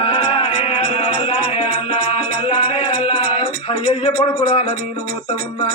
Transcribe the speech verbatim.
అయ్యయ్య పడుకురాల నేను మూత ఉన్నా